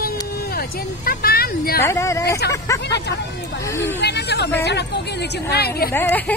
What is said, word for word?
Ở trên Tát Ban nhỉ? Đấy, đấy, đấy. Thế là cháu bảo là nhìn quen lắm, cháu bảo mẹ cháu là cô kia người Trường Mai kìa. Đấy, đấy.